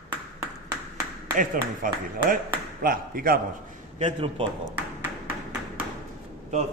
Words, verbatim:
Esto es muy fácil, a ver, bla, picamos, que entre un poco.